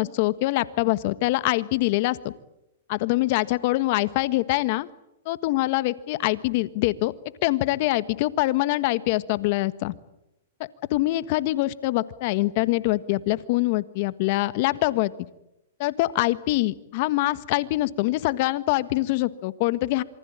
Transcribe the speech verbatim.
असो किंवा लॅपटॉप असो त्याला आय-पी दिलेला असतो. आता तुम्ही ज्याच्याकडून वायफाय घेताय ना, तो तुम्हाला व्यक्ती आय-पी दे देतो. एक टेम्पररी आय-पी किंवा परमनंट आय-पी असतो आपल्या याचा. तर तुम्ही एखादी गोष्ट बघताय इंटरनेटवरती, आपल्या फोनवरती, आपल्या लॅपटॉपवरती, तर तो आय-पी हा मास्क आय-पी नसतो. म्हणजे सगळ्यांना तो आय-पी दिसू शकतो. कोणीतरी